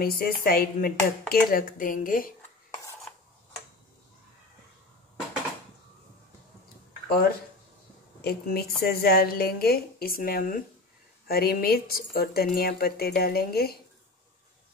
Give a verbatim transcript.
इसे साइड में ढक के रख देंगे और एक मिक्सर जार लेंगे। इसमें हम हरी मिर्च और धनिया पत्ते डालेंगे